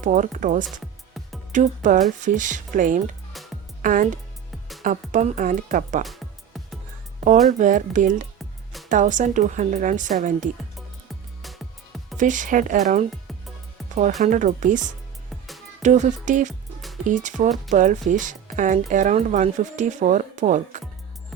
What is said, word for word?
pork roast, two pearl fish flamed, and appam and kappa. All were billed one thousand two hundred seventy. Fish head around four hundred rupees, two hundred fifty each for pearl fish and around one hundred fifty for pork.